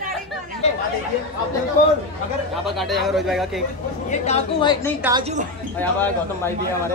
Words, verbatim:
अगर यहाँ पर काटे जाएगा रोज भाई का केक। ये डाकू भाई नहीं, डाजू भाई। यहाँ पर गौतम भाई भी है हमारे।